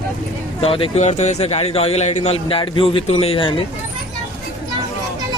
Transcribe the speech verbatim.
तो देखिए तो जैसे गाड़ी रहीगला ये डायरेक्ट व्यू भितर नहीं जाए